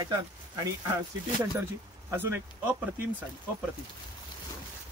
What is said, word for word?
आणि सिटी सेंटरची अजून एक अप्रतिम साडी, अप्रतिम.